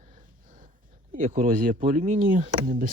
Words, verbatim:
Є корозія по алюмінію, небезпечно.